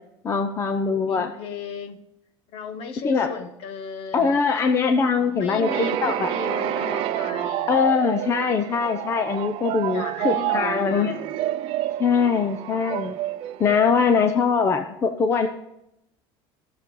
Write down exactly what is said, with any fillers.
ลองฟังดูอ่ะเพลงเราไม่ใช่ที่แบบส่วนเกิเอนออันเนี้ยดังเห็นไหมในติ๊กต็อกอ่ะเออใช่ใช่ใช่อันนี้ก็ดีอยากให้สุดลอทางงเลยใช่ใช่นะว่านะชอบอ่ะทุกทุกวัน